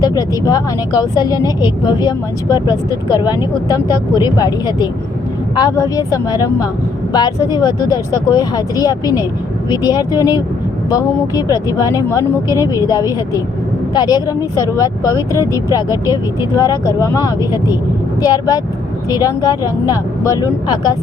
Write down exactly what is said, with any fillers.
સુપ્ત પ્રતિભા અને કૌશલ્યને એક ભવ્ય મંચ પર પ્રસ્તુત કરવાની ઉત્તમ તક પૂરી પાડી હતી. આ ભવ્ય સમારંભમાં બારસોથી વધુ દર્શકોએ હાજરી આપીને વિદ્યાર્થીઓની બહુમુખી પ્રતિભાને મન મૂકીને બિરદાવી હતી. કાર્યક્રમની શરૂઆત પવિત્ર દીપ પ્રાગટ્ય વિધિ દ્વારા કરવામાં આવી હતી. ત્યારબાદ ત્રિરંગા રંગના બલૂન આકાશ